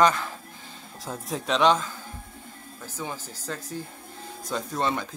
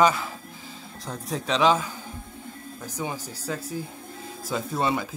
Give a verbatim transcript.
So I had to take that off. I still want to stay sexy, so I threw on my